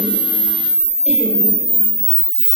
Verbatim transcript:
(no speech)